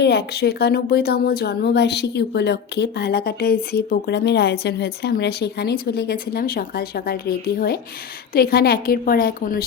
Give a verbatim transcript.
একশো একানব্বইতম জন্মবার্ষিকী উপলক্ষে ফালাকাটায় যে প্রোগ্রামের আয়োজন হয়েছে আমরা সেখানেই চলে গেছিলাম সকাল সকাল রেডি হয়ে। তো এখানে একের পর এক অনুষ্ঠান